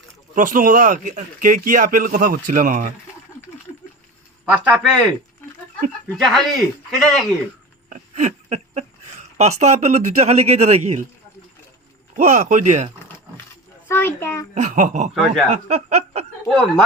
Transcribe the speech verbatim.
প্রশ্ন কথা কে কি আপেল কথা বুঝছিল না পাঁচটা আপেল দুইটা খালি কেটে রাখিল পাঁচটা আপেল দুইটা খালি কেটে রাখিল কোৱা কৈ দিয়া ছয়টা ছয়টা ও